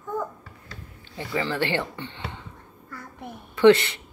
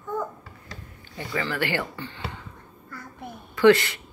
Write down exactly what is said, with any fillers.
Let Grandmother help. Push.